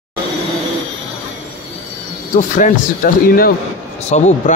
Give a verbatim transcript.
तो फ्रेंड्स इन सब